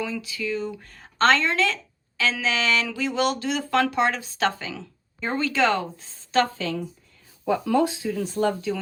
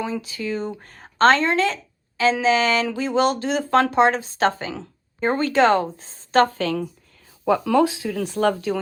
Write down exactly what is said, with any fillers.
going to iron it, and then we will do the fun part of stuffing. Here we go, stuffing. What most students love doing